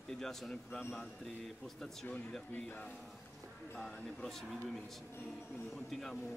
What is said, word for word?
che già sono in programma altre postazioni da qui a, a, nei prossimi due mesi. E quindi continuiamo